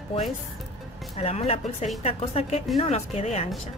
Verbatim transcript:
pues jalamos la pulserita, cosa que no nos quede ancha.